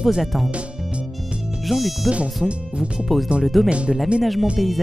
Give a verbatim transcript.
vos attentes. Jean-Luc Bevenson vous propose dans le domaine de l'aménagement paysager